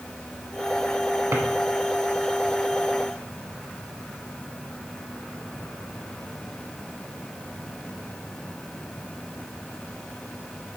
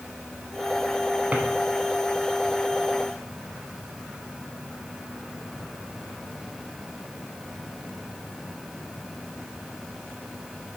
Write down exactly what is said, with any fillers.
(no speech)